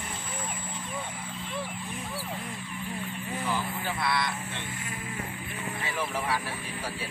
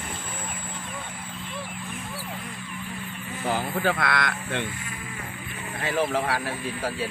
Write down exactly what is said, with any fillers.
สองพฤษภาหนึ่งให้ร่มแล้วพันหนึ่งดินตอนเย็น